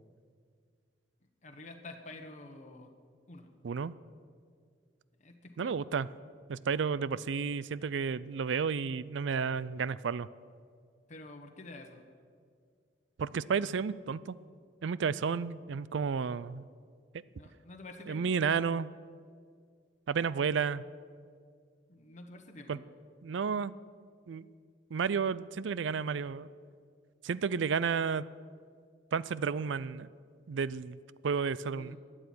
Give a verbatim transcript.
Arriba está Spyro uno. ¿Uno? Este no me gusta. Spyro de por sí siento que lo veo y no me da ganas de jugarlo. ¿Pero por qué te da eso? Porque Spyro se ve muy tonto. Es muy cabezón, es como... Es, no, ¿no te parece es muy enano. Apenas vuela. ¿No te parece tiempo? Con, no... Mario... Siento que le gana a Mario... Siento que le gana Panzer Dragoon Man del juego de Saturn.